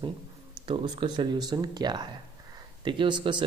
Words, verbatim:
तो उसका सोल्यूशन क्या है? देखिए उसका